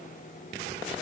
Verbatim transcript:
(no speech)